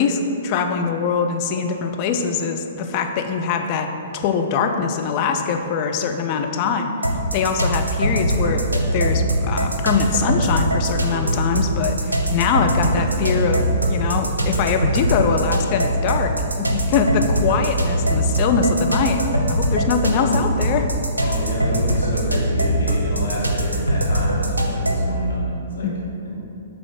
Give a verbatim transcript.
traveling the world and seeing different places is the fact that you have that total darkness in Alaska for a certain amount of time. They also have periods where there's uh, permanent sunshine for a certain amount of times, but now I've got that fear of, you know, if I ever do go to Alaska and it's dark, the, the quietness and the stillness of the night, I hope there's nothing else out there.